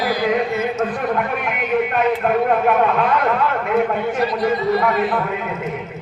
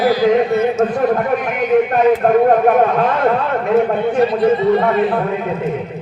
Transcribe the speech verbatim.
बच्चे बचपन में देता है करूँगा क्या हाल, मेरे बच्चे मुझे दूल्हा नहीं होने देते।